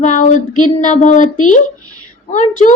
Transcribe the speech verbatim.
वा उद्गिन्न भवति। और जो